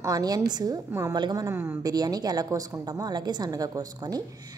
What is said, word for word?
onions మామూలుగా మనం బిర్యానీకి ఎలా కోసుకుంటామో అలాగే సన్నగా కోసుకొని